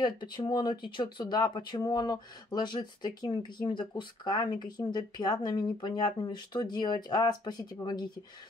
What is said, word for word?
почему оно течет сюда, почему оно ложится такими какими-то кусками, какими-то пятнами непонятными, что делать, а, спасите, помогите.